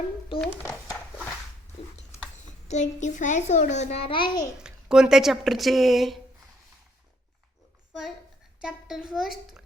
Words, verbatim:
To twenty five सोडवणार आहे. कोणत्या चॅप्टरचे? Chapter first